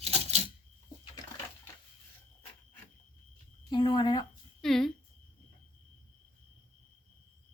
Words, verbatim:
ยังนัวเลยเนาะอืม